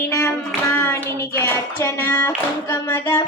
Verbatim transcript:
ನಿನಗೆ ಅರ್ಚನಾ ಕುಂಕುಮದ